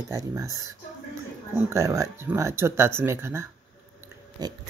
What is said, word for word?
てあります。今回はまあちょっと厚めかな。え